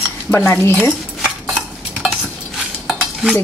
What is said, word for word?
बना ली है।